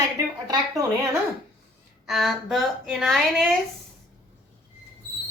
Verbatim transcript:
Negative attract ਹੋਣੇ ਆ ਨਾ। ਦ ਇਨਾਇਨ ਇਜ਼